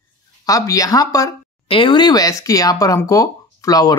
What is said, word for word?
अब यहाँ पर एवरी वैस की यहाँ पर हमको फ्लावर